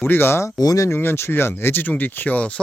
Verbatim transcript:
우리가 오 년, 육 년, 칠 년 애지중지 키워서